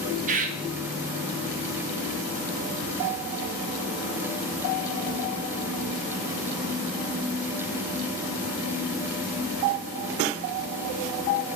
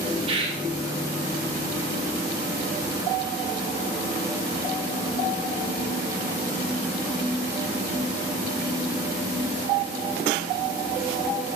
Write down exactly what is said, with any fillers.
(no speech)